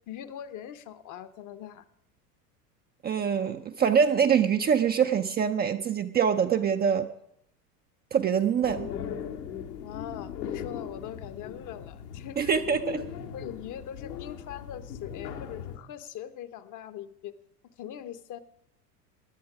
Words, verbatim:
鱼多人少啊，加拿大。嗯，反正那个鱼确实是很鲜美，自己钓的特别的特别的嫩。啊，你说的我都感觉饿了。这不是鱼都是冰川的水，或者是喝雪水长大的鱼，它肯定是鲜。